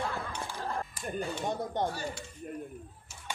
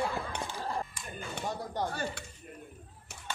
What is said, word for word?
Batang tali.